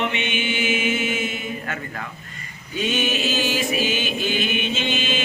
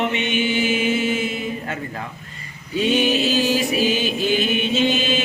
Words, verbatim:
mi. Arvin daw. Iis, iini.